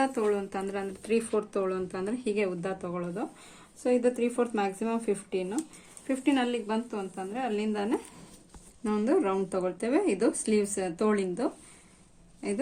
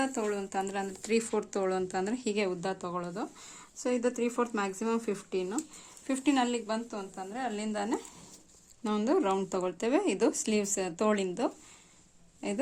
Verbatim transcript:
ತೊಗೊಳ್ಳೋ ಅಂತಂದರೆ ಅಂದರೆ ತ್ರೀ ಫೋರ್ತ್ ತೊಗೊಳ್ಳೋ ಅಂತಂದರೆ ಹೀಗೆ ಉದ್ದ ತೊಗೊಳ್ಳೋದು. ಸೊ ಇದು three fourth maximum fifteen fifteen ಅಲ್ಲಿಗೆ ಬಂತು ಅಂತಂದರೆ ಅಲ್ಲಿಂದಾನೆ ನಾವೊಂದು ರೌಂಡ್ ತೊಗೊಳ್ತೇವೆ. ಇದು ಸ್ಲೀವ್ಸ್ ತೋಳಿಂದು, ಇದು